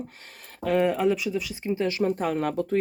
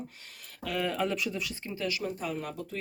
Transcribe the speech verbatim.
ale przede wszystkim też mentalna, bo tu